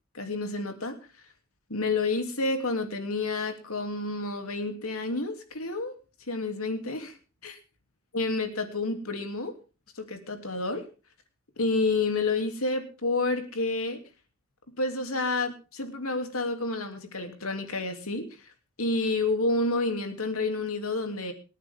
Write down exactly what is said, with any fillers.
casi no se nota. Me lo hice cuando tenía como veinte años, creo. Sí, a mis veinte. Y me tatuó un primo, justo que es tatuador. Y me lo hice porque, pues, o sea, siempre me ha gustado como la música electrónica y así. Y hubo un movimiento en Reino Unido donde